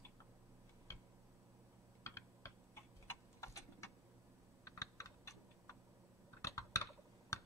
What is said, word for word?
(no speech)